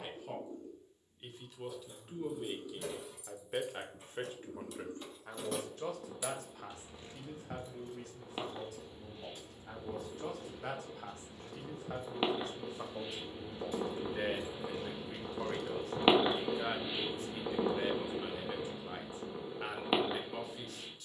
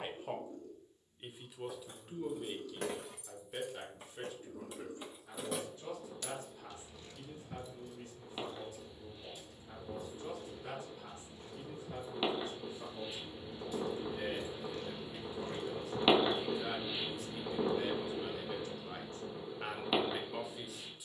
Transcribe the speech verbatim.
I hope if it was to do over again, I bet I prefer to do one hundred. I was just that past, didn't have no reason for faculty no more. I was just that past, didn't have no reason for faculty no more. Then, in the green corridors, in the news, in the glare of an electric light, and in the office